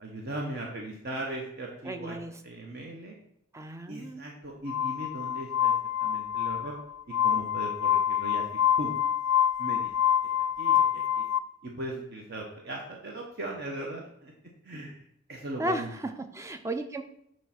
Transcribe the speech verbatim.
Ayúdame a revisar este archivo Reglanes. H-T-M-L. Ah. Exacto, y dime dónde está exactamente el error y cómo puedo corregirlo, y así, pum, me dice: "Es aquí, y aquí, aquí", y puedes utilizar otro, y hasta te da opciones, ¿verdad? Eso es lo bueno. Oye, qué